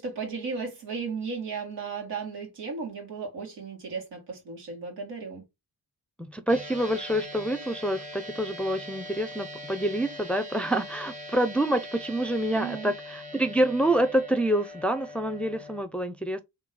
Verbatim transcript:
что поделилась своим мнением на данную тему. Мне было очень интересно послушать. Благодарю. Спасибо большое, что выслушала. Кстати, тоже было очень интересно п поделиться, да, и про продумать, почему же меня Мгм. так триггернул этот рилс. Да, на самом деле самой было интересно.